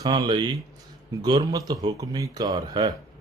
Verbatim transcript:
ਸਿੱਖਾਂ ਲਈ ਗੁਰਮਤਿ ਹੁਕਮੀ ਕਾਰ ਹੈ।